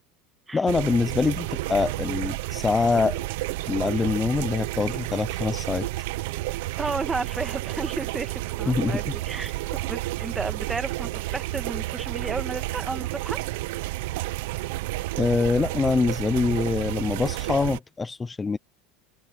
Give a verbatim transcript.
لا انا بالنسبه لي بتبقى الساعه اللي قبل النوم اللي هي بتقعد ثلاث خمس ساعات. اه انا عارفه يا بس انت بتعرف ما تفتحش السوشيال ميديا اول ما تصحى اول ما تصحى؟ أه لا انا بالنسبه لي لما بصحى ما بتبقاش سوشيال ميديا.